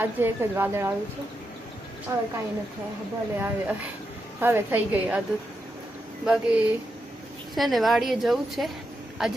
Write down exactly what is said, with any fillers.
આજે એક જ વાદળ આવ્યું છે, હવે કાંઈ નથી, ભલે આવે હવે હવે થઈ ગઈ આદત. બાકી છે ને વાડીએ જવું છે.